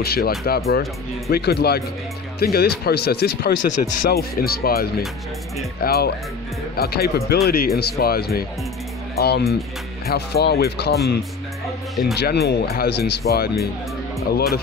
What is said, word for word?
shit like that, bro. We could like think of this process. This process itself inspires me. Our our capability inspires me. Um, how far we've come in general has inspired me. A lot of